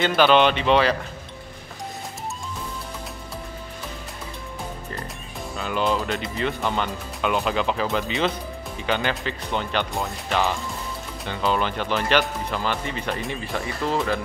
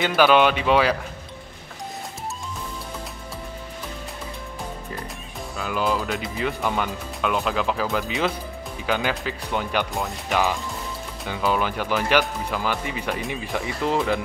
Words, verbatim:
Ini taruh di bawah ya. Oke, kalau udah dibius aman. Kalau kagak pakai obat bius, ikannya fix loncat-loncat. Dan kalau loncat-loncat bisa mati, bisa ini, bisa itu, dan